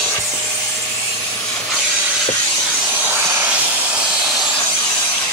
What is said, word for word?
(no speech)